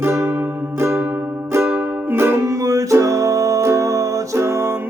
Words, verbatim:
눈물 젖은